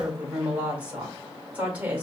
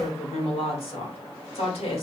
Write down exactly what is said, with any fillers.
Rhwng y wlad so. So,